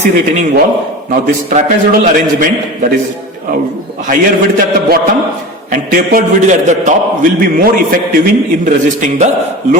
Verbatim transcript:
retaining wall. Now this trapezoidal arrangement, that is uh, higher width at the bottom and tapered width at the top, will be more effective in, in resisting the load.